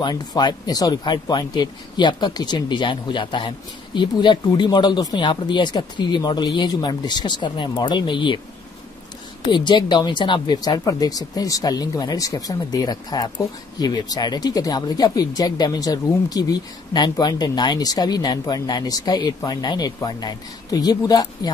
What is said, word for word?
Point five sorry five point eight ये आपका kitchen design हो जाता है। ये पूरा टू डी मॉडल दोस्तों यहाँ पर दिया है, इसका थ्री डी मॉडल ये है जो मैम डिस्कस कर रहे हैं मॉडल में ये। तो एग्जैक्ट डायमेंशन आप वेबसाइट पर देख सकते हैं, जिसका लिंक मैंने डिस्क्रिप्शन में दे रखा है, आपको ये वेबसाइट है, ठीक है। तो यहाँ पर देखिए आपको एग्जैक्ट डायमेंशन रूम की भी नाइन पॉइंट नाइन इसका भी, नाइन पॉइंट नाइन इसका, eight point nine, eight point nine, तो ये पूरा